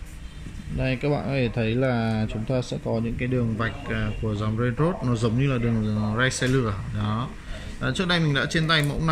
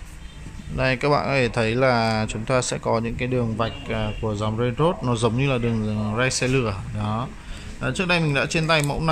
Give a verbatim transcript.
Đây các bạn có thể thấy là chúng ta sẽ có những cái đường vạch của dòng Railroad, nó giống như là đường ray xe lửa đó. À, trước đây mình đã trên tay mẫu này.